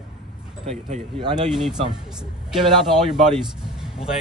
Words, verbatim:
Take it, take it. Here, I know you need some. Give it out to all your buddies.